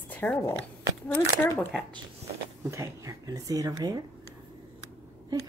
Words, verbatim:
It's terrible. What a terrible catch. Okay, here, I'm gonna see it over here. There you